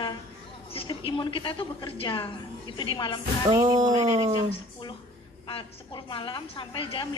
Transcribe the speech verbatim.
sistem imun kita itu bekerja itu di malam hari, oh. dimulai dari jam sepuluh malam sampai jam